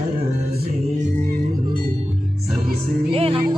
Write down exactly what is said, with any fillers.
सबसे